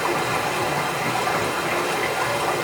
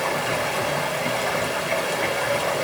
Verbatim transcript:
(no speech)